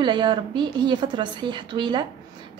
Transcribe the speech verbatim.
يا ربي. هي فترة صحيح طويلة،